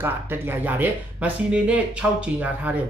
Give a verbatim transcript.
ကတတိယရတယ်မက်ဆီနေနဲ့၆ကြိမ်ရထားတဲ့